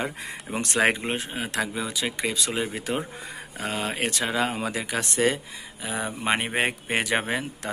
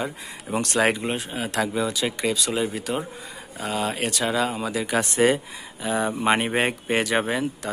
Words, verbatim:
এবং স্লাইডগুলো থাকবে হচ্ছে ক্রেপ সোলের ভিতর। এছাড়া আমাদের কাছে মানি ব্যাগ পেয়ে যাবেন।